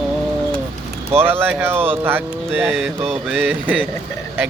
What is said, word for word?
পড়ালেখাও থাকতে হবে